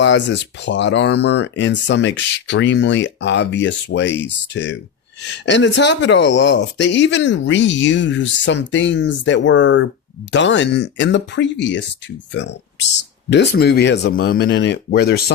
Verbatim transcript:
utilizes plot armor in some extremely obvious ways too. And to top it all off, they even reuse some things that were done in the previous two films. This movie has a moment in it where there's some